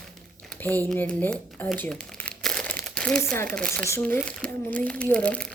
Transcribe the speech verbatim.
Peynirli acı. Neyse arkadaşlar, şimdi ben bunu yiyorum.